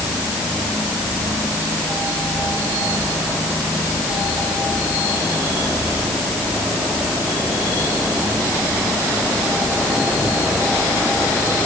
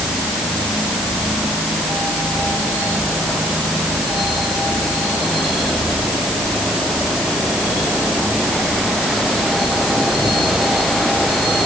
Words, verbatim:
(no speech)